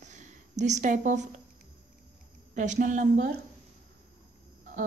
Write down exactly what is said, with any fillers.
This type of rational number